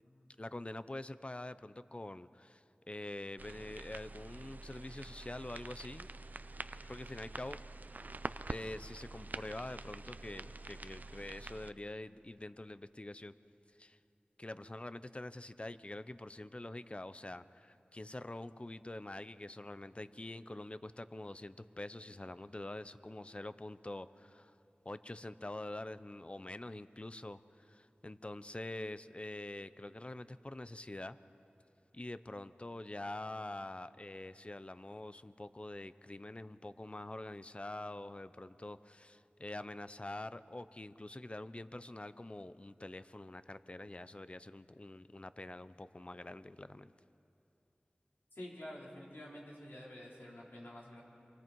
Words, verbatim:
La condena puede ser pagada de pronto con eh, bene- algún servicio social o algo así, porque al fin y al cabo, eh, si se comprueba de pronto que, que, que- que eso debería ir ir dentro de la investigación, que la persona realmente está necesitada y que creo que por simple lógica, o sea, ¿quién se roba un cubito de Maggi? Que eso realmente aquí en Colombia cuesta como doscientos pesos, si hablamos de dólares, eso es como cero punto ocho centavos de dólares mm, o menos incluso. Entonces, eh, creo que realmente es por necesidad. Y de pronto ya, eh, si hablamos un poco de crímenes un poco más organizados, de pronto eh, amenazar o que incluso quitar un bien personal como un teléfono, una cartera, ya eso debería ser un po- un- una pena un poco más grande, claramente. Sí, claro, definitivamente eso ya debería de ser una pena más grande.